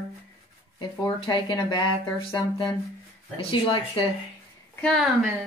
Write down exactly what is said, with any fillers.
if we're taking a bath or something. And she likes to come and